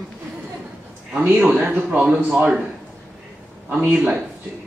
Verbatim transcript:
अमीर हो जाए तो प्रॉब्लम सॉल्व है, अमीर लाइफ चाहिए।